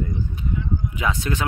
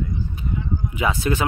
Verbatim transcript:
झांसी के